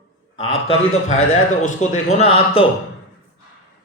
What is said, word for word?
आपका भी तो फायदा है, तो उसको देखो ना आप तो।